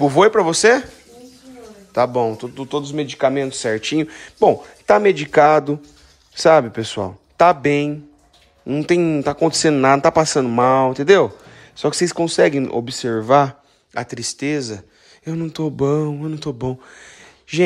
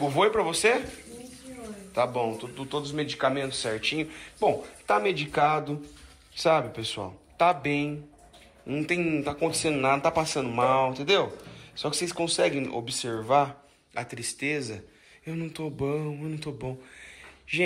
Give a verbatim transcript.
Foi pra você? Tá bom, todos os medicamentos certinho. Bom, tá medicado, sabe, pessoal? Tá bem, não tem, não tá acontecendo nada, não tá passando mal, entendeu? Só que vocês conseguem observar a tristeza. Eu não tô bom, eu não tô bom.